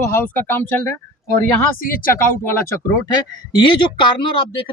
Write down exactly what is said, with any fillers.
House का काम चल रहा है और यहाँ से ये चकआउट वाला चक्रोट है। ये जो कार्नर आप देख रहे हैं